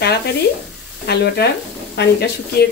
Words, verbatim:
তাড়াতাড়ি হালুয়াটার পানিটা শুকিয়ে